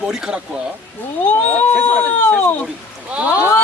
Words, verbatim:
머리카락과 오 세수까지 세수 머리.